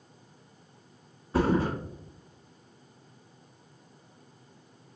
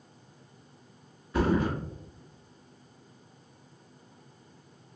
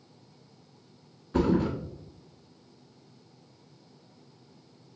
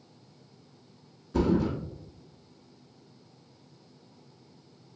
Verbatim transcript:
(no speech)